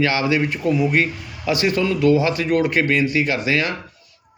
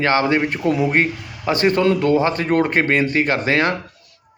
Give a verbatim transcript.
ਪੰਜਾਬ ਦੇ ਵਿੱਚ ਘੁੰਮੂਗੀ। ਅਸੀਂ ਤੁਹਾਨੂੰ ਦੋ ਹੱਥ ਜੋੜ ਕੇ ਬੇਨਤੀ ਕਰਦੇ ਹਾਂ